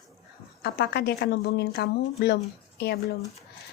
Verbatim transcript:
Apakah dia akan hubungin kamu? Belum. Iya, belum.